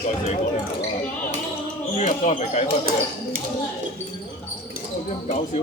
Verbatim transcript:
再成嗰年頭啊，咁呢日都係咪計開嘅？嗰啲咁搞笑。